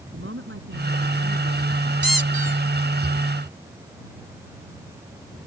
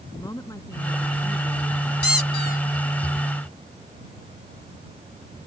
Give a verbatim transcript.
A moment like that.